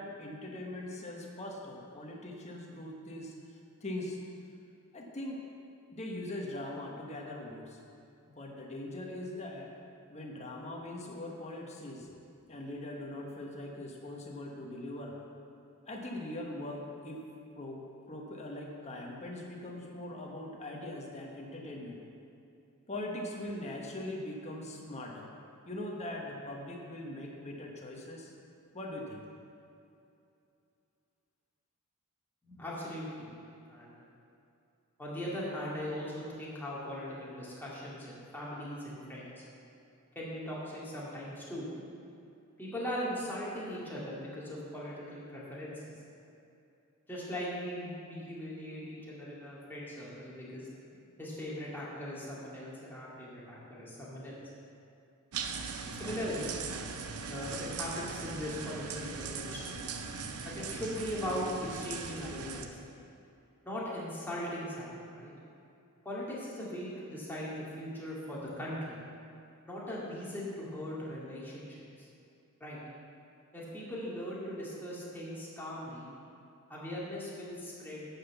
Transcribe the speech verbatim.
entertainment sells faster. Politicians do these things. I think they use drama to gather votes. But the danger is that when drama wins over politics and leaders do not feel like responsible to deliver, I think real work if pro, pro, uh, like campaigns becomes more about ideas than entertainment. Politics will naturally become smarter. You know that the public will make better choices. What do you think? Absolutely. And on the other hand, I also think how political discussions in families and friends can be toxic sometimes too. People are insulting each other because of political preferences. Just like we, we humiliate each other in our friend circle because his favorite actor is someone else and our favorite actor is someone else. Similarly, uh, it happens in this political conversation. But it should be about exchanging ideas, not insulting someone, right? Politics is a way to decide the future for the country, not a reason to hurt relationships, right? If people learn to discuss things calmly, awareness will spread